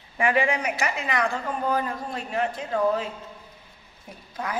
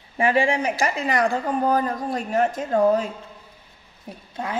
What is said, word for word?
Nào đưa đây mẹ cắt đi nào, thôi không bôi nữa, không nghịch nữa, chết rồi. Nghịch cái.